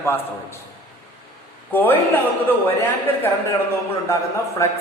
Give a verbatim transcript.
Pass through it. കോയിലിനകത്തൂടെ ഒരു ampere current കടന്നു പോകുമ്പോൾ ഉണ്ടാകുന്ന ഫ്ലക്സ്